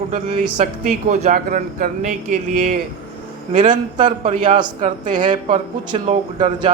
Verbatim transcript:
कुंडली शक्ति को जागरण करने के लिए निरंतर प्रयास करते हैं, पर कुछ लोग डर जाते